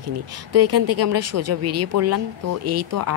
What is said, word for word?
দেখিনি। তো এখান থেকে আমরা সোজা বেরিয়ে পড়লাম। তো এই তো